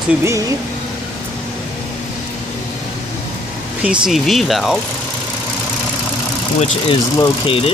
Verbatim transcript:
to be P C V valve, which is located